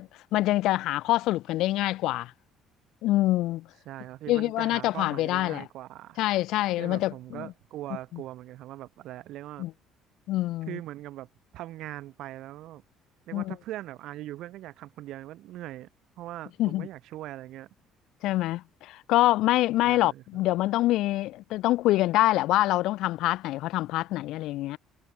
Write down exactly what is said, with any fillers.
มันยังจะหาข้อสรุปกันได้ง่ายกว่า อืมใช่ครับพี่พี่คิดว่าน่าจะผ่านไปได้แหละใช่ใช่มันจะผมก็กลัวกลัวเหมือนกันครับว่าแบบอะไรเรียกว่าคือเหมือนกับแบบทำงานไปแล้วเรียกว่าถ้าเพื่อนแบบอ่าอยู่ๆเพื่อนก็อยากทำคนเดียวก็เหนื่อยเพราะว่าผมก็อยากช่วยอะไรเงี้ยใช่ไหมก็ไม่ไม่หรอกเดี๋ยวมันต้องมีต้องคุยกันได้แหละว่าเราต้องทำพาร์ทไหนเขาทำพาร์ทไหนอะไรอย่างเงี้ย